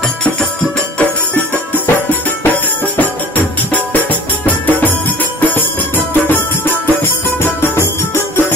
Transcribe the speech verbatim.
(no speech)